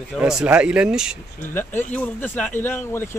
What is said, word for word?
العائله النش؟ لا ايوا ضد العائله ولكن